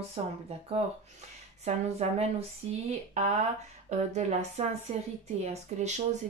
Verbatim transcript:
ensemble, d'accord? Ça nous amène aussi à euh, de la sincérité, à ce que les choses